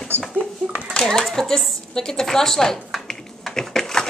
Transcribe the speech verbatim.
Here, let's put this, look at the flashlight.